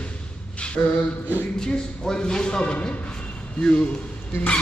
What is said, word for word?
Uh, in case oil low tab, you